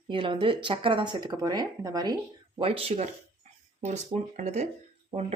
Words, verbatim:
இதில் வந்து சர்க்கரை தான் சேர்த்துக்க போகிறேன். இந்த மாதிரி ஒயிட் சுகர் ஒரு ஸ்பூன் அல்லது ஒன்றரை